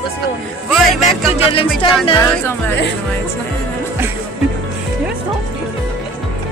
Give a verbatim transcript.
Voi, welcome to Darling Standard.